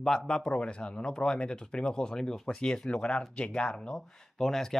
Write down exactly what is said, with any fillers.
va, va progresando, ¿no? Probablemente tus primeros Juegos Olímpicos, pues sí es lograr llegar, ¿no? Pero una vez que